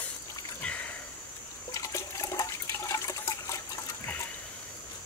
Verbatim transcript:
(no speech)